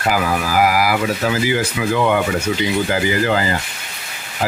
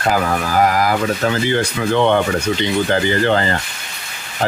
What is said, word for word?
ખામામાં આપણે તમે દિવસનું જોવો આપણે શૂટિંગ ઉતારીએ જો અહીંયા